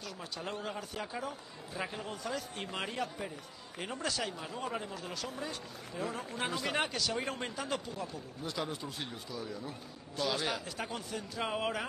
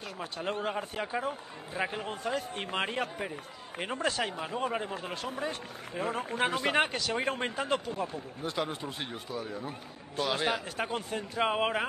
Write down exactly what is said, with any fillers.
Macha, Laura García Caro, Raquel González y María Pérez. En hombres hay más, luego hablaremos de los hombres, pero bueno, una no nómina está, que se va a ir aumentando poco a poco. No está en nuestros sillos todavía, ¿no? Todavía. Está, está concentrado ahora.